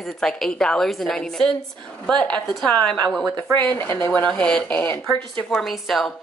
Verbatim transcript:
It's like eight dollars and ninety cents, but at the time I went with a friend and they went ahead and purchased it for me, so